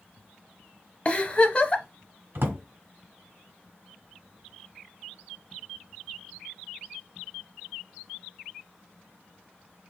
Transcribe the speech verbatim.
(no speech)